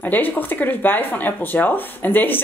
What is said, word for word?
Maar deze kocht ik er dus bij van Apple zelf. En deze